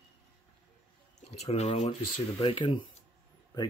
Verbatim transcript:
I'll turn it around, let you see the bacon. Bacon